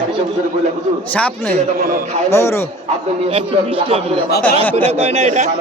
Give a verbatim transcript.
সাপ নেই